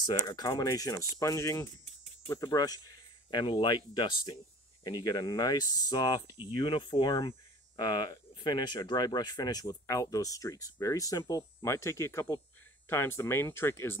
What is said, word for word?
It's a combination of sponging with the brush and light dusting. And you get a nice, soft, uniform uh, finish, a dry brush finish without those streaks. Very simple. Might take you a couple times. The main trick is